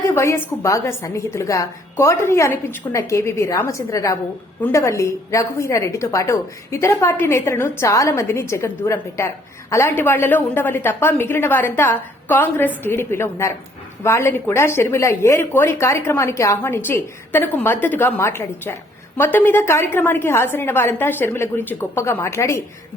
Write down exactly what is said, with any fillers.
YS కు బాగా సన్నిహితులుగా coterie అనిపించుకున్న KVV Ramachandra Rao, Undavalli రఘువీరారెడ్డితో పాటు ఇతర పార్టీ నేతలను చాలా మందిని జగన్ దూరం పెట్టారు. అలాంటి వాళ్లలో ఉండవల్లి తప్ప మిగిలిన వారంతా కాంగ్రెస్, టీడీపీలో ఉన్నారు. వాళ్లని కూడా షర్మిల ఏరి కోరి కార్యక్రమానికి ఆహ్వానించి తనకు మద్దతుగా మాట్లాడించారు. మొత్తం మీద కార్యక్రమానికి హాజరైన వారంతా షర్మిల గురించి గొప్పగా మాట్లాడి